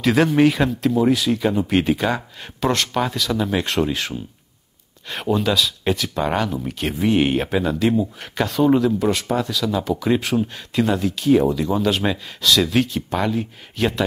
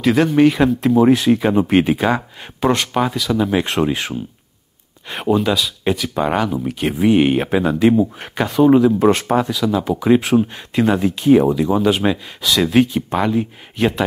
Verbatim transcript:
ότι δεν με είχαν τιμωρήσει ικανοποιητικά, προσπάθησαν να με εξορίσουν. Όντας έτσι παράνομοι και βίαιοι απέναντί μου, καθόλου δεν προσπάθησαν να αποκρύψουν την αδικία, οδηγώντας με σε δίκη πάλι για τα